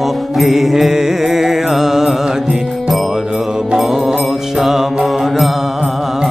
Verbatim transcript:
গৃহে আজি পরম শ্যামরা